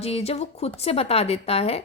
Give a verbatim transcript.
जी जो वो खुद से बता देता है